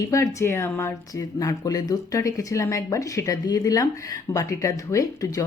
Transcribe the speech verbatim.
এবার যে আমার যে নারকলের দুধটা রেখেছিলাম একবারে সেটা দিয়ে দিলাম, বাটিটা ধুয়ে একটু জল